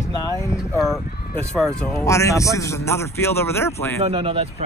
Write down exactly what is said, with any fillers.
nine, or as far as the whole. Oh, I didn't even see there's another field over there playing. No, no, no, that's.